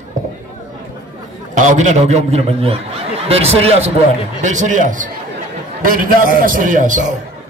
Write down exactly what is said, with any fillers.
Ah, ukina naongea mwingine mwenyewe. Very serious bwana. Very serious. Very serious.